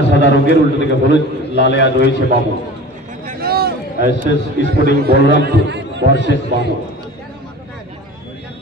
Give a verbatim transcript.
সাদা রঙের উল্টো দিকে হলুদ লালেয়া রয়েছে বাবু। S S sporting Balarampur versus বাবু।